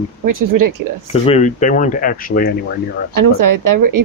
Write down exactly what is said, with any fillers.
Which is ridiculous. Because we they weren't actually anywhere near us. And also, they're